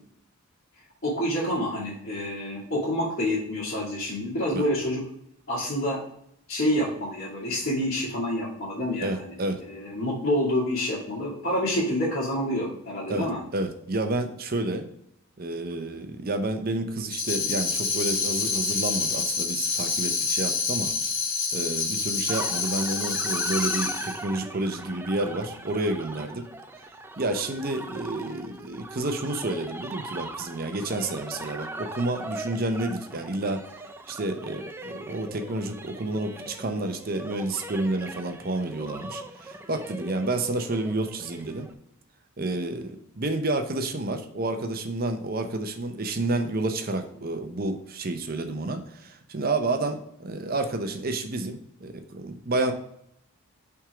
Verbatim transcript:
Okuyacak ama hani, eee, okumak da yetmiyor sadece şimdi. Biraz böyle çocuk aslında şey yapmalı ya, böyle istediği işi falan yapmalı değil mi yani Evet, hani? evet. Eee, mutlu olduğu bir iş yapmalı. Para bir şekilde kazanılıyor herhâlde değil Evet, mi? evet. Ya ben şöyle, eee, ya ben benim kız işte yani çok böyle hazır hazırlanmadı. Aslında biz takip ettik, şey yaptık ama eee, bir türlü şey yapmadı. Ben onu eee, böyle bir teknoloji koleji gibi bir yer var. Oraya gönderdim. Ya şimdi eee, kıza şunu söyledim. Dedim ki bak kızım ya geçen sene mesela bak okuma düşüncen nedir? Yani illa işte eee, o teknoloji okulundan ok- çıkanlar işte mühendislik bölümlerine falan puan veriyorlarmış. Bak dedim yani ben sana şöyle bir yol çizeyim dedim. Ee, benim bir arkadaşım var. O arkadaşımdan, o arkadaşımın eşinden yola çıkarak e, bu şeyi söyledim ona. Şimdi abi adam, e, arkadaşın eşi bizim, e, bayan